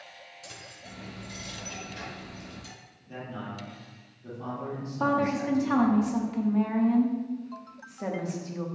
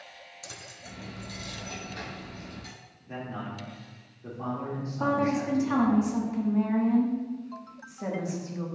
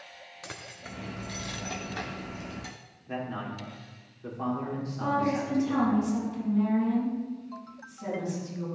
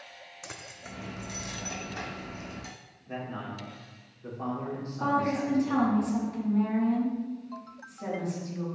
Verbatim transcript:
That night, the father and son Father's sat been together. telling me something, Marion, said Missus Yule